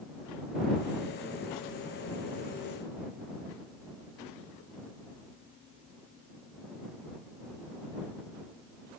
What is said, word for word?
(no speech)